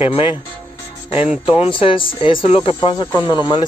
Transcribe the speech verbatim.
quemé. Entonces eso es lo que pasa cuando nomás le